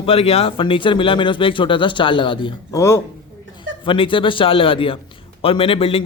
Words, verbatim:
ऊपर गया, फर्नीचर मिला, मैंने उस पर एक छोटा सा स्टार लगा दिया। ओ फर्नीचर पे स्टार लगा दिया और मैंने बिल्डिंग